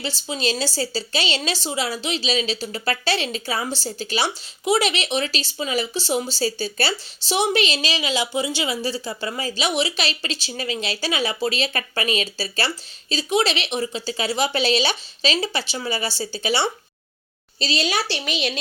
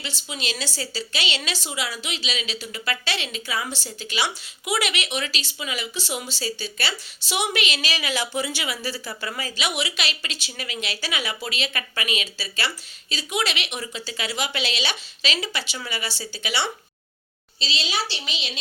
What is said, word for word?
Table spoon எண்ணெய் சேர்த்துருக்கேன். எண்ணெய் சூடானதும் இதில் ரெண்டு துண்டு பட்டை, ரெண்டு கிராம்பு சேர்த்துக்கலாம். கூடவே ஒரு டீஸ்பூன் அளவுக்கு சோம்பு சேர்த்துருக்கேன். சோம்பு எண்ணெயில் நல்லா பொரிஞ்சு வந்ததுக்கு அப்புறமா இதில் ஒரு கைப்பிடி சின்ன வெங்காயத்தை நல்லா பொடியாக கட் பண்ணி எடுத்திருக்கேன். இது கூடவே ஒரு கொத்து கருவேப்பிலையில ரெண்டு பச்சை மிளகாய் சேர்த்துக்கலாம். இது எல்லாத்தையுமே எண்ணெய்